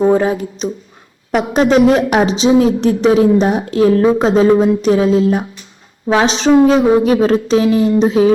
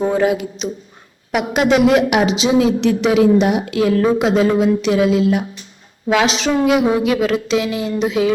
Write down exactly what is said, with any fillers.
ಬೋರಾಗಿತ್ತು. ಪಕ್ಕದಲ್ಲಿ ಅರ್ಜುನ್ ಇದ್ದಿದ್ದರಿಂದ ಎಲ್ಲೂ ಕದಲುವಂತಿರಲಿಲ್ಲ. ವಾಶ್ರೂಮ್ಗೆ ಹೋಗಿ ಬರುತ್ತೇನೆ ಎಂದು ಹೇಳಿ